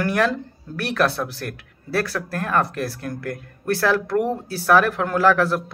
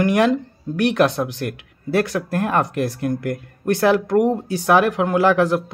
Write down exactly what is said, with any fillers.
Union B का subset, देख सकते हैं आपके स्क्रीन पे। वी शैल प्रूव, इस सारे फार्मूला का जब